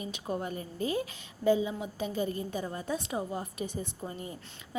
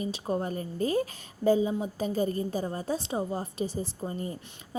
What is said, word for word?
వేయించుకోవాలండి. బెల్లం మొత్తం కరిగిన తర్వాత స్టవ్ ఆఫ్ చేసేసుకొని